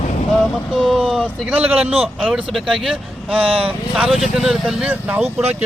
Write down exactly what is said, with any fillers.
ಮತ್ತು ಸಿಗ್ನಲ್ಗಳನ್ನು ಅಳವಡಿಸಬೇಕಾಗಿ ಸಾರ್ವಜನಿಕರಲ್ಲಿ ನಾವು ಕೂಡ